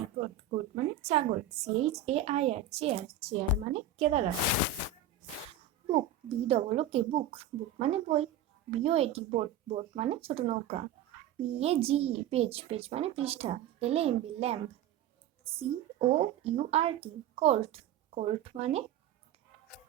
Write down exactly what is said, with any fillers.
Goat মানে ছাগল, C H A I R, chair, chair মানে কেদারা। বুক, বি ডবল ও কে, বুক, বুক মানে বই। বি ও এটি, বোট, বোট মানে ছোট নৌকা। P A G E, page, page মানে পৃষ্ঠা। L M B, lamp. C O you R T, court, court মানে